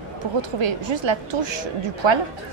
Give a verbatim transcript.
pour retrouver juste la touche du poil.